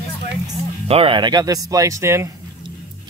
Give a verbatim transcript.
This works. All right, I got this spliced in.